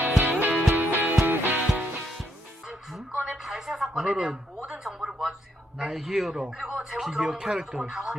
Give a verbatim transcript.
두 건의 발생 사건에 대한 모든 정보를 모아주세요. 나의 히어로, 비디오 캐릭터